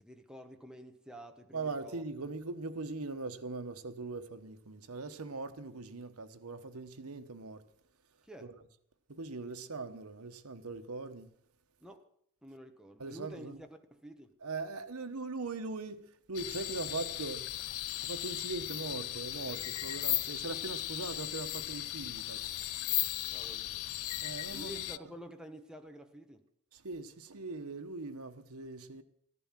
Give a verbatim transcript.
Ti ricordi come è iniziato? I Ma primi guarda, ti dico, blog? mio, mio cugino, me lo- secondo me è stato lui a farmi cominciare. Adesso è morto mio cugino, cazzo, poi ha fatto l'incidente, è morto. Chi è? Corazzo. Mio cugino Alessandro, Alessandro, lo ricordi? No, non me lo ricordo. È lui che ha Alessandro, iniziato i graffiti? eh, lui, lui, lui, lui, sai cosa ha fatto? Ha fatto un incidente, è morto, è morto, poveraccio. Si era appena sposato, ha appena fatto dei figli, cazzo. Cavolo. Eh, E no, lui è no. stato quello che ti ha iniziato i graffiti? Sì, sì, sì, lui mi ha fatto, sì, sì.